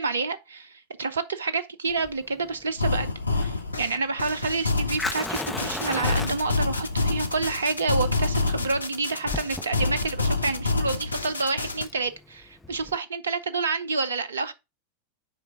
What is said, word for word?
عليها، اترفضت في حاجات كتيرة قبل كده بس لسه باقدّم، يعني أنا باحاول أخلّي السي في بتاعتي أشتغل على قد ما أقدر وأحط فيها كل حاجة وأكتسب خبرات جديدة حتى من التقديمات اللي باشوفها، يعني باشوف الوظيفة طالبة واحد، اتنين، تلاتة باشوف واحد، اتنين، تلاتة دول عندي والّا لأ، لو